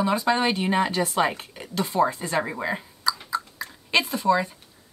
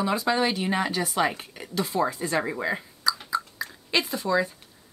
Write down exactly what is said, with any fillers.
Notice, by the way, do you not just like, the fourth is everywhere. It's the fourth.